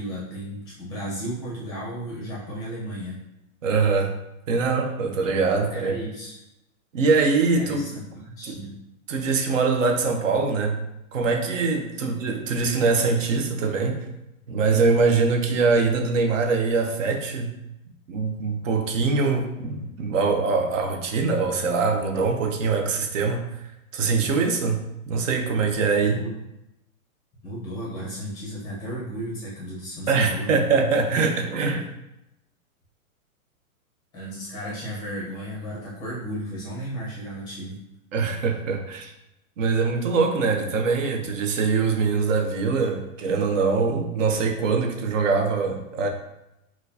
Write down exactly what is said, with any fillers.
Tem, tipo, Brasil, Portugal, Japão e Alemanha. Aham. Não, eu tô ligado, tá Era ligado. isso. E aí, Era tu, essa parte, né? tu disse que mora do lado de São Paulo, né? Como é que tu, tu disse que não é santista também, mas eu imagino que a ida do Neymar aí afete um um pouquinho a, a, a rotina, ou sei lá, mudou um pouquinho o ecossistema. Tu sentiu isso? Não sei como é que é aí. Mu- Mudou agora, Santista tem até orgulho de ser camisa do São São Paulo. Antes os caras tinham vergonha, agora tá com orgulho. Foi só o Neymar chegar no time. Mas é muito louco, né? Ele também, tu disse aí os meninos da Vila, querendo ou não, não sei quando que tu jogava